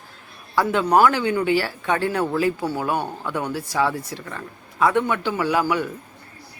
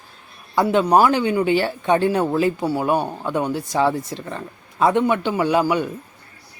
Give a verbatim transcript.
அந்த மாணவியினுடைய கடின உழைப்பு மூலம் அதை வந்து சாதிச்சிருக்கிறாங்க. அது மட்டும் இல்லாமல்